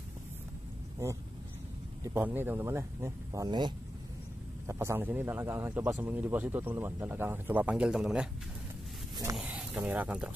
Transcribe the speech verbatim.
Nih di pohon ini teman-teman ya, nih pohon ini saya pasang di sini dan akan, akan coba sembunyi di bawah situ teman-teman, dan akan coba panggil teman-teman ya. Nih kamera akan terus